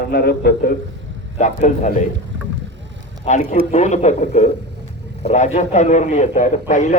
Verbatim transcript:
पथक दाखल झाले. आणखी दोन पथक राजस्थानवरून येतात. पहिल्या